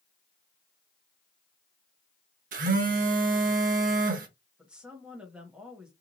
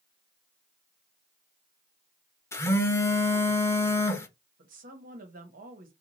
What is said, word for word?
But some one of them always